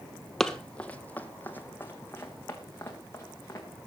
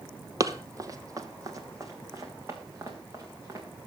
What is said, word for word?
(no speech)